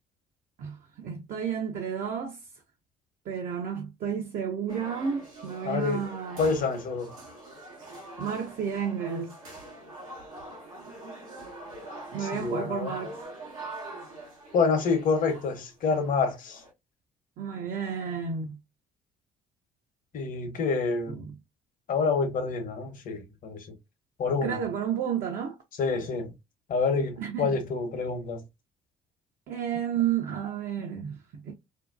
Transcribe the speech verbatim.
Estoy entre dos, pero no estoy segura. Me voy A ver, a ¿cuáles son esos dos? Marx y Engels. Me voy a Sí, jugar por bueno. Marx. Bueno, sí, correcto, es Karl Marx. Muy bien. Y que ahora voy perdiendo, ¿no? Sí, parece. Por Creo que uno. por un punto, ¿no? Sí, sí. A ver, ¿cuál es tu pregunta? Em, a ver,